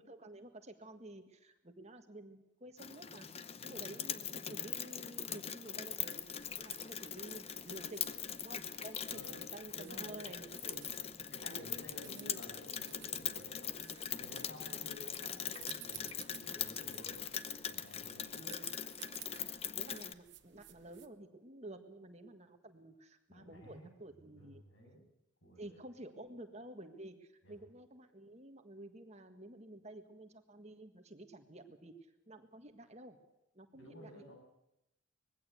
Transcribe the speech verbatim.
Tôi còn nếu mà có trẻ con thì bởi vì nó là miền quê sông nước mà, cái hồi đấy mình chỉ đi mình đi miền Tây bây giờ là không được chỉ đi miền dịch, đúng không? Đông Dịch, miền Tây, Cần Thơ này, Hà Nội này, như nếu mà nhà mà bạn mà lớn rồi thì cũng được, nhưng mà nếu mà nó tầm ba bốn tuổi, năm tuổi thì thì không thể ôm được đâu, bởi vì mình cũng nghe các bạn ấy mọi người review là nếu mà đi miền Tây thì không nên cho con đi, nó chỉ đi trải nghiệm bởi vì nó cũng có hiện đại đâu, nó không hiện đại.